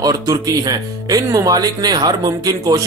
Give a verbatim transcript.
और तुर्की हैं। इन मुमालिक ने हर मुमकिन कोशिश